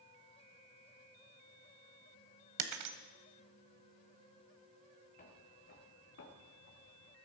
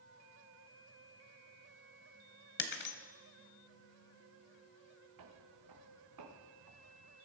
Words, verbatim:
(no speech)